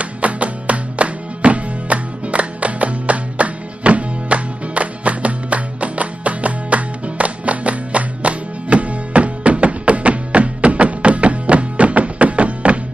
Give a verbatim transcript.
(no speech)